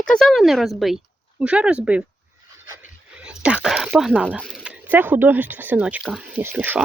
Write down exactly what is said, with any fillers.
Казала, не розбий. Уже розбив. Так, погнали. Це художество синочка, якщо що.